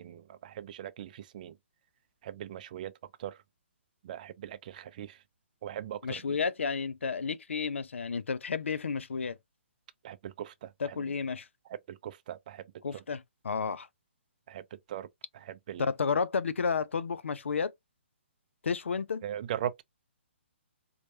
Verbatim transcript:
ما باحبش الأكل اللي فيه سمين، باحب المشويات أكتر، باحب الأكل الخفيف، وباحب أكتر البيتزا. مشويات يعني انت ليك في ايه مثلا؟ يعني انت بتحب ايه في المشويات؟ باحب الكفتة، تاكل باحب ايه مشوي؟ باحب الكفتة، باحب الطرب. كفتة، اه. باحب الطرب، باحب انت ال... أنت جربت قبل كده تطبخ مشويات؟ تشوي انت؟ آه، جربت.